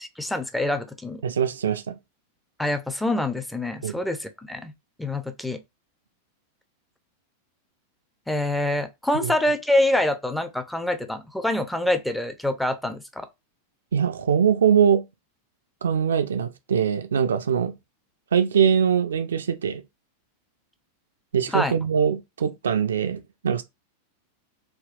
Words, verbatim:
したんですか、選ぶときに。あ、しました、しました。あ、やっぱそうなんですね。うん。そうですよね。今時。えー、コンサル系以外だとなんか考えてた、他にも考えてる教会あったんですか？いや、ほぼほぼ考えてなくて、なんかその、会計の勉強してて、で、資格はい。も取ったんで、なんか